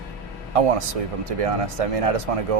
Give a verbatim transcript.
I want to sweep them, to be honest. I mean, I just want to go